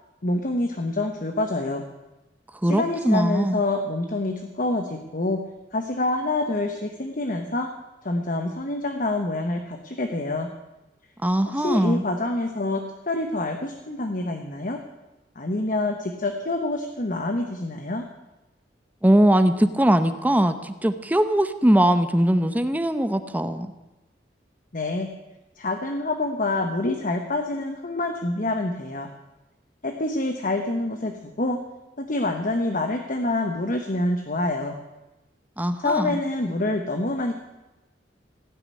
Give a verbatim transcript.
몸통이 점점 굵어져요. 시간이 그렇구나. 지나면서 몸통이 두꺼워지고 가시가 하나둘씩 생기면서 점점 선인장다운 모양을 갖추게 돼요. 혹시 이 아하. 과정에서 특별히 더 알고 싶은 단계가 있나요? 아니면 직접 키워보고 싶은 마음이 드시나요? 어, 아니, 듣고 나니까 직접 키워보고 싶은 마음이 점점 더 생기는 것 같아. 네, 작은 화분과 물이 잘 빠지는 흙만 준비하면 돼요. 햇빛이 잘 드는 곳에 두고 흙이 완전히 마를 때만 물을 주면 좋아요. 아하. 처음에는 물을 너무 많이